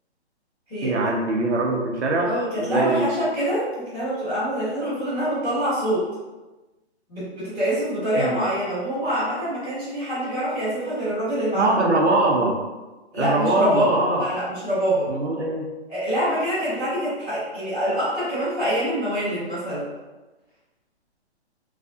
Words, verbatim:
هي بيعدي بيها راجل في الشارع. اه كانت لعبة و خشب كده، كانت لعبة بتبقى عاملة زي الخشب، المفروض انها بتطلع صوت، بت... بتتعزف بطريقة مم. معينة، وهو عامة ما كانش في حد بيعرف يعزفها غير الراجل اللي اه، معاهم. الربابة. لا مش الربابة، ربابة، لا اه. لا مش ربابة. امال ايه؟ آه، لعبة كده كانت بتاعتي، كانت ح- يعني الأكتر كمان في أيام الموالد مثلا.